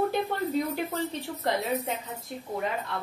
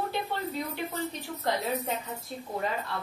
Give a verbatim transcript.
Beautiful beautiful কিছু colours দেখাচ্ছি কোরার।